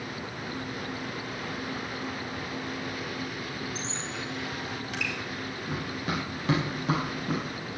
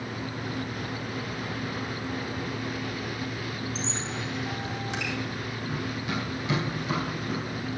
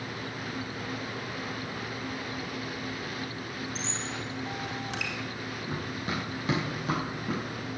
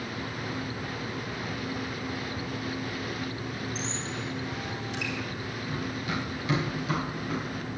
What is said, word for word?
(no speech)